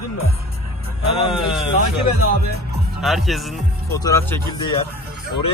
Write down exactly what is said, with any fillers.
Tamam, takip et abi. Herkesin fotoğraf çekildiği yer. Oraya